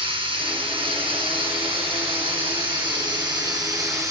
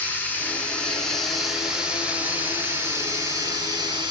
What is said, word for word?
(no speech)